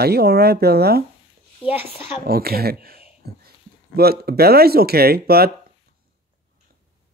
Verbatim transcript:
Are you alright, Bella? Yes, I'm okay. okay. But Bella is okay, but